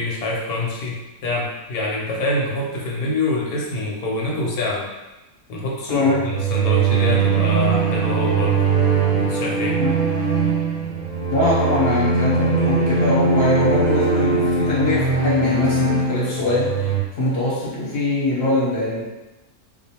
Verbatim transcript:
مش عايز كرانشي بتاع يعني انت فاهم، نحط في المنيو الاسم ومكوناته وسعره، ونحط صورة اه من السندوتش دي هتبقى حلوة برضه. انت شايف ايه؟ اه طبعا، يعني زي ما انت بتقول كده، هو برضه لازم يبقى في تنويع في الحجم، يعني مثلا مختلف شويه، في متوسط، وفي اللي هو